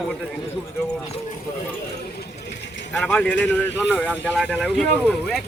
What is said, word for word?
আর বাল ঢেলে নদী তো না আমি ডালা ডালা